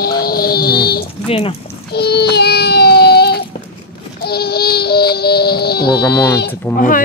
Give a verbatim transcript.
Vino. Bogomolnice pomozi.